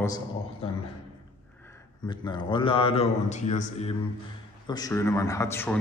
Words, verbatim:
Auch dann mit einer Rolllade, und hier ist eben das Schöne, man hat schon